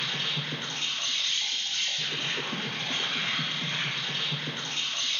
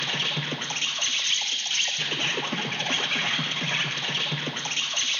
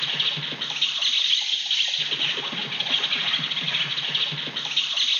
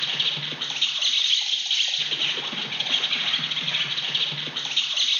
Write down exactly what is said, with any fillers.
(no speech)